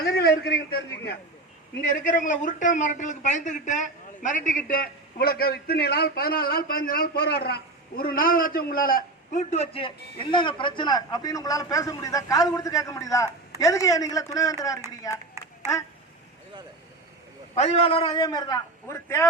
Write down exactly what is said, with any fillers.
பதவியில் இருக்கிறீங்கன்னு தெரிஞ்சுக்கங்க. இங்க இருக்கிறவங்களை உருட்ட மிரட்டலுக்கு பயந்துகிட்டு மிரட்டிக்கிட்டு இவ்வளவு இத்தனை நாள் பதினாலு நாள் பதினஞ்சு நாள் போராடுறான். ஒரு நாள் ஆச்சு உங்களால கூட்டு வச்சு என்னங்க பிரச்சனை அப்படின்னு உங்களால பேச முடியுதா? காது கொடுத்து கேட்க முடியுதா? எதுக்கு நீங்களே துணைவேந்தரா இருக்கிறீங்க? பதிவாளரும் அதே மாதிரிதான். ஒரு தேவை